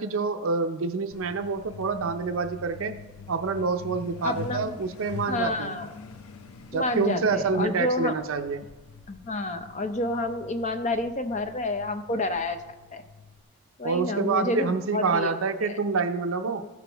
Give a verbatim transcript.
जो बिजनेसमैन है वो तो थोड़ा धांधलीबाजी करके अपना लॉस वॉस दिखा देता है, उस पे मान जाते हैं, जबकि उनसे असल में टैक्स लेना चाहिए। हाँ, और जो हम ईमानदारी से भर रहे हैं हमको डराया जाता है, और उसके बाद हमसे कहा जाता है कि तुम लाइन में लगो,